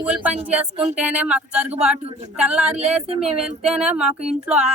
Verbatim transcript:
కూలి పని చేసుకుంటేనే మాకు జరుగుబాటు, తెల్లారు లేసి మేము వెళ్తేనే మాకు ఇంట్లో